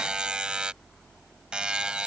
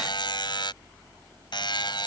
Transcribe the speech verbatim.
(no speech)